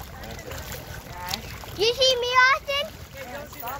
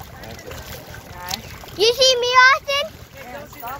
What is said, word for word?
You see me, Austin? Yeah, stop.